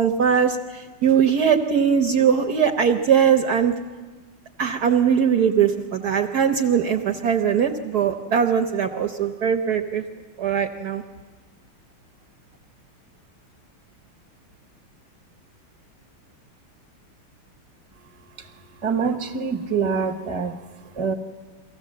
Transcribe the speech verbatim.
Advance, you hear things, you hear ideas, and I- I'm really, really grateful for that. I can't even emphasize on it, but that's one thing I'm also very, very grateful for right now. I'm actually glad that. Uh,